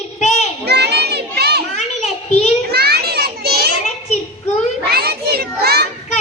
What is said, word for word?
மாநிலத்தின்